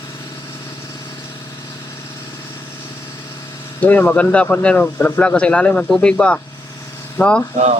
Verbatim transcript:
Yun, maganda pa niyan. Vlag-vlag sa ilalim ng tubig ba? No? Oo.